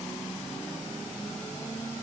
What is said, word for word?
(no speech)